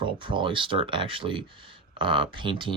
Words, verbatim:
I'll probably start actually uh, painting